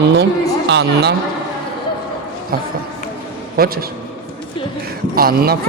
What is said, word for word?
Анну. Анна. Хочеш? Анна.